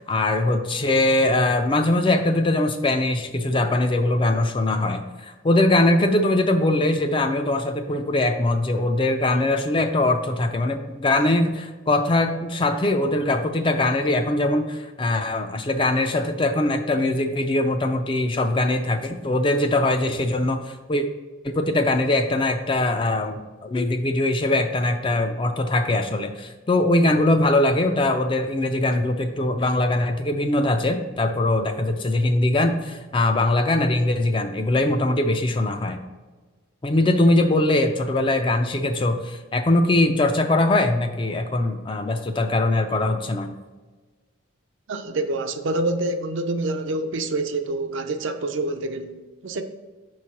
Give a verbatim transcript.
আর হচ্ছে আহ, মাঝে মাঝে একটা দুইটা যেমন স্প্যানিশ কিছু জাপানিজ এগুলো গানও শোনা হয়। ওদের গানের ক্ষেত্রে তুমি যেটা বললে সেটা আমিও তোমার সাথে পুরোপুরি একমত যে ওদের গানের আসলে একটা অর্থ থাকে, মানে গানের কথার সাথে ওদের গা- প্রতিটা গানেরই এখন যেমন আহ, আসলে গানের সাথে তো এখন একটা মিউজিক ভিডিও মোটামুটি সব গানেই থাকে, তো ওদের যেটা হয় যে সেজন্য ওই প্রতিটা গানেরই একটা না একটা মিউজিক ভিডিও হিসেবে একটা না একটা অর্থ থাকে আসলে। তো ওই গানগুলো ভালো লাগে, ওটা ওদের ইংরেজি গানগুলো তো একটু বাংলা গানের থেকে ভিন্ন ধাঁচের, তারপরও দেখা যাচ্ছে যে হিন্দি গান, আহ, বাংলা গান আর ইংরেজি গান এগুলাই মোটামুটি বেশি শোনা হয়। এমনিতে তুমি যে বললে ছোটবেলায় গান শিখেছো, এখনো কি চর্চা করা হয় নাকি এখন আহ, ব্যস্ততার কারণে আর করা হচ্ছে না? না, দেখো আসল কথা বলতে এখন তো তুমি জানো যে অফিস রয়েছে, তো কাজের চাপ প্রচুর বলতে গেলে। তো সে